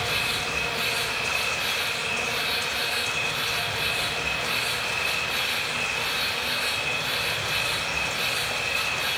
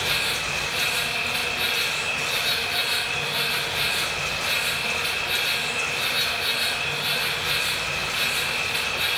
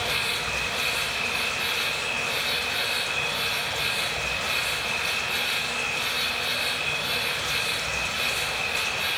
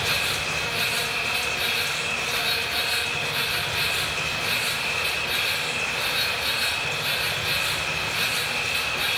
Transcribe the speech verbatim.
(no speech)